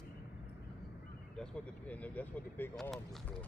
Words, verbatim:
That's what the and that's what the big arms is for.